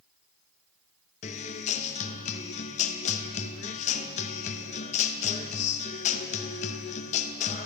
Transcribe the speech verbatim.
(no speech)